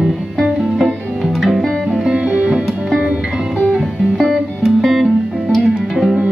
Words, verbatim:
(no speech)